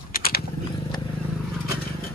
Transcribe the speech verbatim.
(no speech)